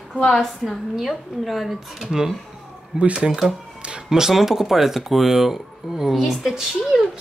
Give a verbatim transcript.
Классно, мне нравится. Ну, быстренько. Потому что мы покупали такую... Есть точилки,